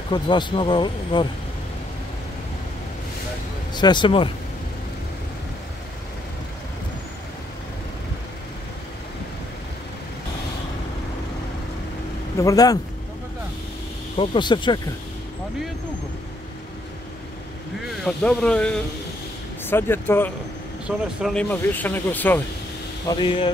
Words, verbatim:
Kod vas mnogo gore. Sve se mora. Dobar dan. Dobar dan. Koliko se čeka? Pa nije dugo. Nije. Pa dobro, sad je to, s one strane ima više nego s ove. Ali